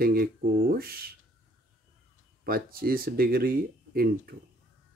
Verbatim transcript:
लिखेंगे कोस पच्चीस degree into